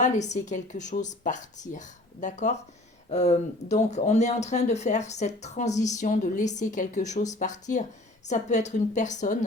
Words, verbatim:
laisser quelque chose partir, d'accord? euh, Donc, on est en train de faire cette transition, de laisser quelque chose partir. Ça peut être une personne